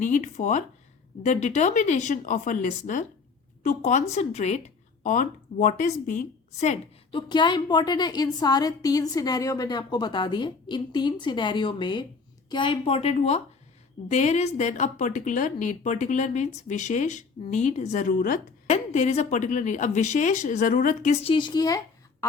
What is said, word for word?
need for the determination of a listener to concentrate on what is being said. तो क्या important है इन सारे तीन सिनेरियो मैंने आपको बता दिए. इन तीन सिनेरियो में क्या इंपॉर्टेंट हुआ? There is then a particular need. Particular means wishes, need जरूरत, then there is a particular need. अब विशेष जरूरत किस चीज की है?